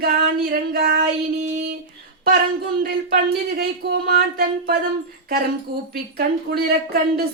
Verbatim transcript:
நிறங்காயினி பரங்குன்றில் பன்னிருகை கோமான் தன் பதம் கரம் கூப்பி கண் குளிர கண்டு